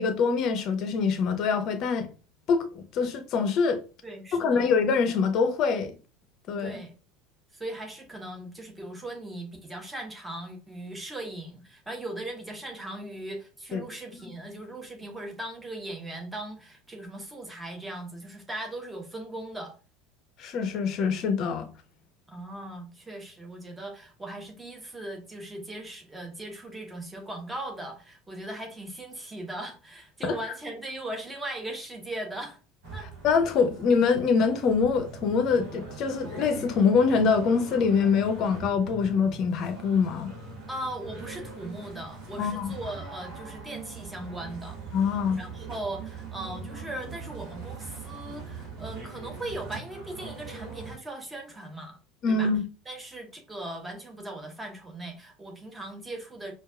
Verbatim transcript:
一个多面手，就是你什么都要会，但不就是总是不可能有一个人什么都会。对。对，所以还是可能就是比如说你比较擅长于摄影，然后有的人比较擅长于去录视频，呃就是录视频或者是当这个演员，当这个什么素材这样子，就是大家都是有分工的。是是是是的。啊，确实，我觉得我还是第一次就是接触呃接触这种学广告的，我觉得还挺新奇的，就完全对于我是另外一个世界的。那土你们你们土木土木的，就是类似土木工程的公司里面没有广告部什么品牌部吗？啊，我不是土木的，我是做呃就是电器相关的。啊。然后呃就是，但是我们公司呃可能会有吧，因为毕竟一个产品它需要宣传嘛，对吧？嗯。但是这个完全不在我的范畴内，我平常接触的